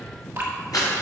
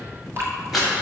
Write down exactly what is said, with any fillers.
(no speech)